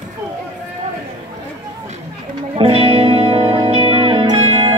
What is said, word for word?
(no speech)